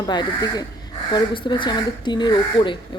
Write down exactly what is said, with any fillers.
বাইরের দিকে, পরে বুঝতে পারছি আমাদের টিনের ওপরে